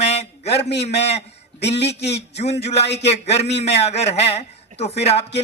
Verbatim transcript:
में गर्मी में, दिल्ली की जून जुलाई के गर्मी में अगर है तो फिर आपके